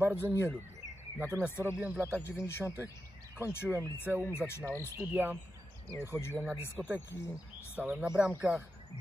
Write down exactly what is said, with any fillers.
bardzo nie lubię. Natomiast co robiłem w latach dziewięćdziesiątych? Kończyłem liceum, zaczynałem studia, chodziłem na dyskoteki, stałem na bramkach.